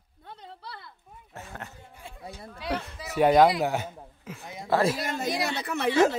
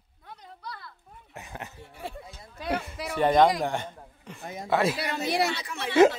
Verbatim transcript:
Si ahí anda. Ahí anda.